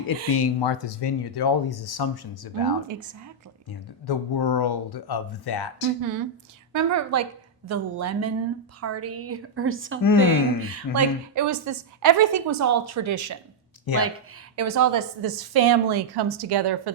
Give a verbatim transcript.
It being Martha's Vineyard, there are all these assumptions about mm, exactly you know, the, the world of that. Mm-hmm. Remember, like the lemon party or something. Mm-hmm. Like it was this. Everything was all tradition. Yeah. Like it was all this. This family comes together for